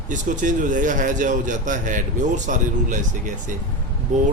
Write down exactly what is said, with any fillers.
इसको चेंज हो जाएगा, हैज हो जाता है हैड में, और सारे रूल ऐसे कैसे बोर्ड